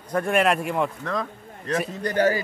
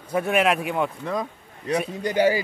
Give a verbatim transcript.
So July not take him out? No. You have seen that already?